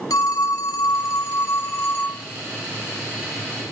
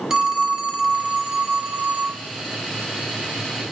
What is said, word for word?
(no speech)